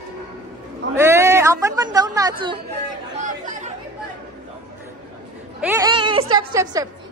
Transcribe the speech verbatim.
ए आपण पण जाऊन नाचू. ए ए स्टेप स्टेप स्टेप